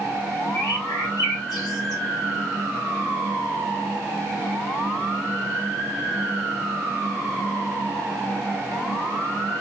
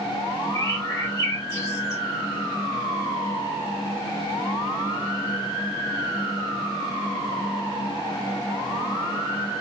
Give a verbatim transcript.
(no speech)